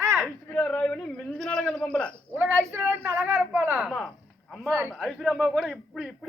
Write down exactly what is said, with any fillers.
ஐஸ்வர்யா ராய் வந்து மிஞ்சினாலும் அந்த பொம்பளை உலக ஐஸ்வர்யா அழகா இருப்பாளா? அம்மா அம்மா ஐஸ்வர்யா அம்மா கூட இப்படி இப்படி